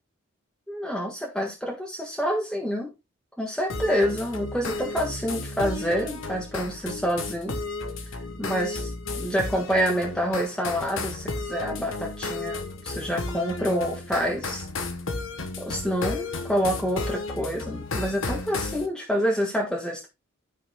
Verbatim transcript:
Não, você faz pra você sozinho, com certeza, uma coisa tão facinho de fazer, faz pra você sozinho, mas de acompanhamento arroz, salada, se você quiser a batatinha, você já compra ou faz, ou senão coloca outra coisa, mas é tão facinho de fazer, você sabe fazer isso?